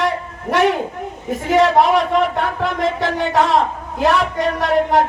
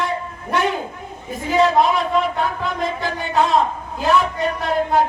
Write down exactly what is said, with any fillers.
नहीं, इसलिए बाबा साहब डॉक्टर अम्बेडकर ने कहा कि आपके अंदर इतना